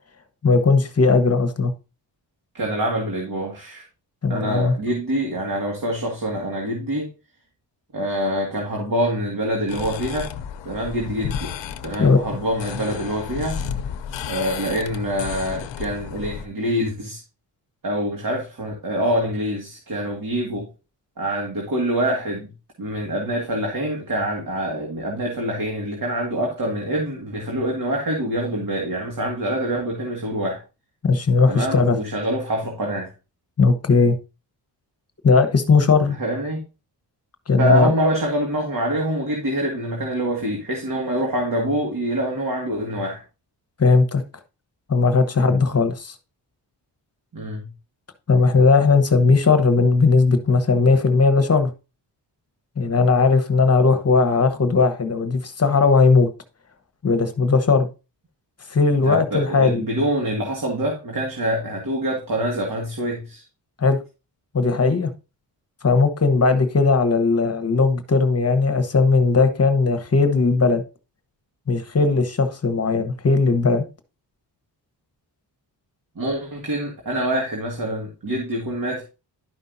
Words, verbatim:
ما يكونش فيه اجر اصلا. كان العمل بالإجبار. أنا تمام. جدي يعني على مستوى الشخص، أنا أنا جدي آه كان هربان من البلد اللي هو فيها. تمام، جدي جدي تمام اه. هربان من البلد اللي هو فيها. آه لأن آه كان الإنجليز، أو مش عارف اه آه، الإنجليز كانوا بيجوا عند كل واحد من أبناء الفلاحين. كان عن- ع- من أبناء الفلاحين اللي كان عنده أكتر من ابن بيخلوه ابن واحد وبياخدوا الباقي. يعني مثلا عنده ثلاثة بياخدوا اتنين ويسيبوا واحد. عشان يروح تمام، يشتغل. ويشغلوه في حفر قناة. اوكي. ده اسمه شر فاهمني؟ كده. فهم بقى شغلوا دماغهم عليهم، وجدي هرب من المكان اللي هو فيه بحيث ان هم يروحوا عند ابوه يلاقوا ان هو عنده ابن واحد. فهمتك. فما خدش حد خالص. امم. طب احنا ده احنا نسميه شر بن- بنسبة مثلا مية في المية ده شر. يعني انا عارف ان انا هروح وهاخد واحد اوديه في الصحراء وهيموت، يبقى ده اسمه ده شر في طب الوقت ب- الحالي. بدون اللي حصل ده ما كانش ه- هتوجد قناة زي قناة السويس. حلو. ودي حقيقة. فممكن بعد كده على اللونج تيرم يعني أسمي إن ده كان خير للبلد، مش خير للشخص المعين، خير للبلد. ممكن انا واحد مثلا جدي يكون مات